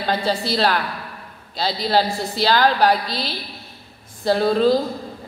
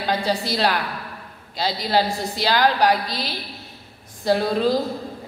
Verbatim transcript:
Pancasila, keadilan sosial bagi seluruh